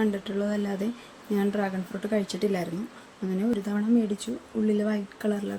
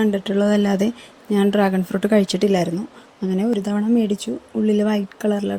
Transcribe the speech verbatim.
കണ്ടിട്ടുള്ളതല്ലാതെ ഞാൻ dragon fruit കഴിച്ചിട്ടില്ലായിരുന്നു. അങ്ങനെ ഒരു തവണ മേടിച്ചു. ഉള്ളിൽ വൈറ്റ് കളറിലെ